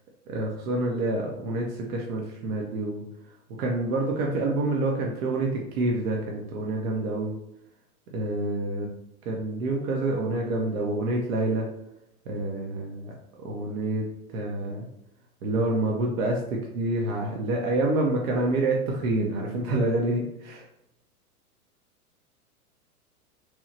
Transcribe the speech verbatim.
آه، خصوصا اللي هي أغنية السكة شمال في شمال دي و... وكان برضو كان في ألبوم اللي هو كان فيه أغنية الكيف ده، كانت أغنية جامدة أوي. آه، كان ليهم كذا أغنية جامدة، وأغنية ليلى. آه، أغنية آه، اللي هو المربوط بأستك دي، ع- لا، أيام لما كان أمير عيد تخين، عارف أنت الأغاني دي.